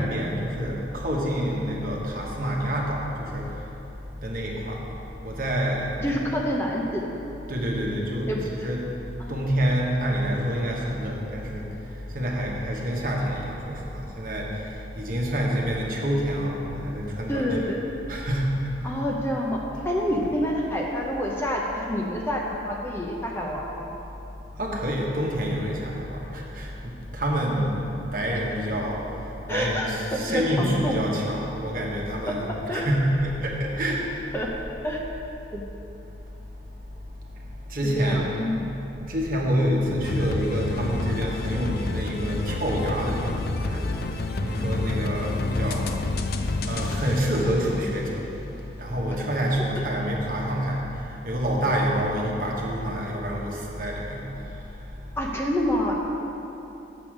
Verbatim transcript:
边就是靠近那个塔斯马尼亚岛，就是的那一块，我在就是靠近南极。对对对对，就其实冬天按理来说应该很冷，但是现在还还是跟夏天一样，说实话，现在已经算这边的秋天了，还能穿短袖。哦，这样吗？哎，那你那边的海滩，如果夏天，你们的夏天的话，可以下海玩吗？啊，可以，冬天也会下海玩。他们白人比较，白人生命力比较强，我感觉他们。之前，之前我有一次去了一个他们这边很有名的一个跳崖，说那个叫呃很适合初学者，然后我跳下去，我差点没爬上来，有个老大爷把我一把揪上来，要不然我就死在里面。啊，真的吗？